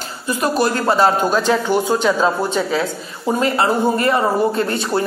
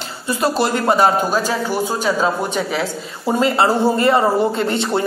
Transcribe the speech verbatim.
दोस्तों कोई भी पदार्थ होगा, चाहे ठोस हो, चाहे द्रव हो, चाहे गैस, उनमें अणु होंगे और अणुओं के बीच कोई